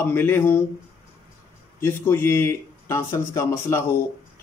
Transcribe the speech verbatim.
मिले हों जिसको ये टॉन्सिल्स का मसला हो,